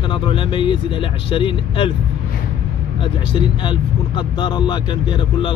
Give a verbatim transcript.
كنهضروا على ما يزيد على عشرين ألف. هاد العشرين ألف كون قدر الله كنديرها كل